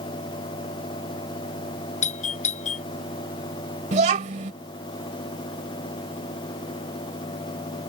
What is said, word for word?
Yes.